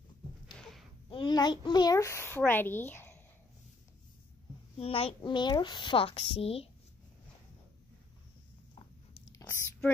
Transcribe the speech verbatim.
Nightmare Freddy, Nightmare Foxy, Spring